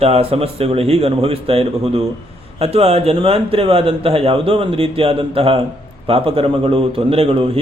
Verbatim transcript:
ಸಮಸ್ಯೆಗಳು ಹೀಗೆ ಅನುಭವಿಸ್ತಾ ಇರಬಹುದು. ಅಥವಾ ಜನ್ಮಾಂತರವಾದಂತಹ ಯಾವುದೋ ಒಂದು ರೀತಿಯಾದಂತಹ ಪಾಪಕರ್ಮಗಳು, ತೊಂದರೆಗಳು